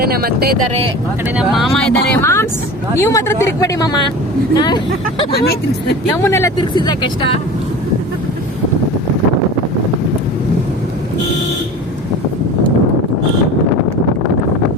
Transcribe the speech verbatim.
ನಮ್ಮ ಅತ್ತೆ ಇದ್ದಾರೆ, ಕಡೆ ನಮ್ಮ ಮಾಮ ಇದ್ದಾರೆ. ಮಾಮ್ಸ್ ನೀವು ಮಾತ್ರ ತಿರುಗ್ಬೇಡಿ ಮಾಮ, ನಮ್ಮನ್ನೆಲ್ಲ ತಿರುಗಿಸಿದ್ರೆ ಕಷ್ಟ.